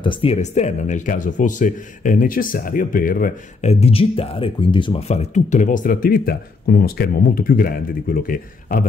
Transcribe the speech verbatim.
tastiera esterna nel caso fosse eh, necessario per eh, digitare, quindi insomma fare tutte le vostre attività con uno schermo molto più grande di quello che avete